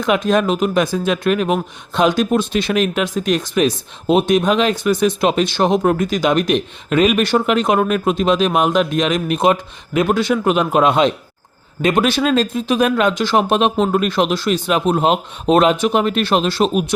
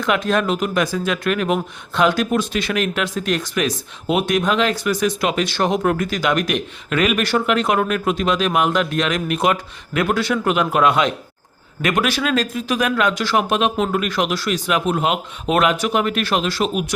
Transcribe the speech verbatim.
কাটিহার নতুন passenger train এবং খালতিপুর স্টেশনে ইন্টারসিটি এক্সপ্রেস ও তেভাগা এক্সপ্রেসের স্টপেজ সহ প্রভৃতি দাবিতে রেল বেসরকারীকরণের প্রতিবাদে মালদা ডিআরএম নিকট ডেপুটেশন প্রদান করা হয়। ডেপুটেশনের নেতৃত্ব দেন রাজ্য সম্পাদক মণ্ডলীর সদস্য ইসরাফুল হক ও রাজ্য কমিটির সদস্য উজ্জ্বল